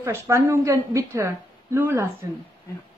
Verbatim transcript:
Verspannungen bitte loslassen. Ja.